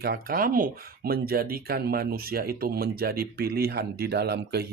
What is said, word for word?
Jika kamu menjadikan manusia itu menjadi pilihan di dalam kehidupan